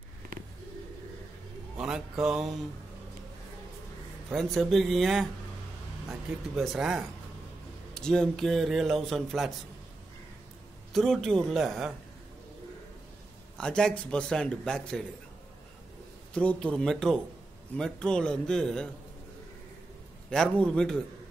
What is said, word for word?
வணக்கம் ஃப்ரெண்ட்ஸ், எப்படி இருக்கீங்க? நான் கீர்த்தி பேசுகிறேன். GMK real house and flats திருவொற்றியூரில் Ajax bus stand back side திருவொத்தூர் metro மெட்ரோவில் வந்து இரநூறு மீட்ரு